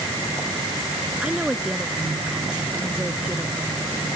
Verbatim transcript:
I know what the other thing is called. A very beautiful.